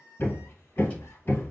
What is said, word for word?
(no speech)